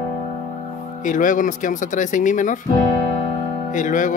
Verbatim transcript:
y luego nos quedamos otra vez en mi menor y luego